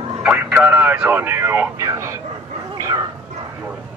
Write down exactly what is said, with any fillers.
We've got eyes on you. Yes, sir.